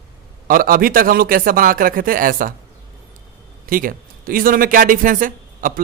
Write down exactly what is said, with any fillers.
और अभी तक हम लोग कैसा बना कर रखे थे, ऐसा। ठीक है, तो इस दोनों में क्या डिफरेंस है,